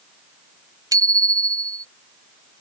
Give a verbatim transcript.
(no speech)